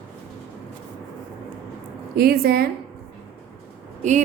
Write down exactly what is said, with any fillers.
is an